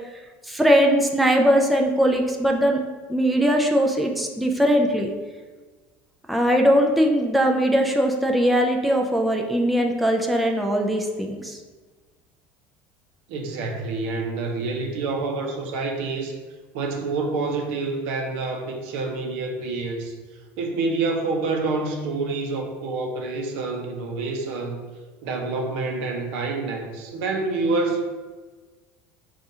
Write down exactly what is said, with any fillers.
friends, neighbors, and colleagues, but the media shows it's differently. I don't think the media shows the reality of our Indian culture and all these things. Exactly, and the reality of our society is much more positive than the picture media creates. If media focused on stories of cooperation, innovation, development, and kindness, then viewers